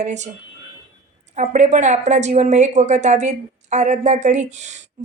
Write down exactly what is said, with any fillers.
આવે છે. આપણે પણ આપણા જીવનમાં એક વખત આવી આરાધના કરી